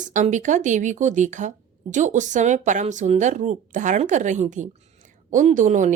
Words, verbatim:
अंबिका देवी को देखा जो उस समय परम सुंदर रूप धारण कर रही थीं। उन दोनों ने